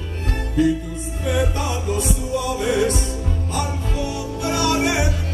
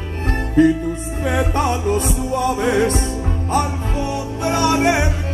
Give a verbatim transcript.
y tus pétalos suaves alfombra de